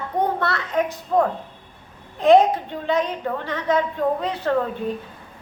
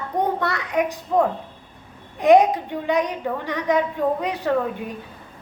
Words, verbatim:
कुमा एक्सपोर्ट एक जुलै दोन हजार चोवीस रोजी